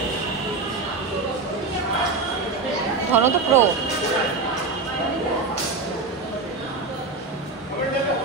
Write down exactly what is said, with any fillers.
ধরো তো প্রো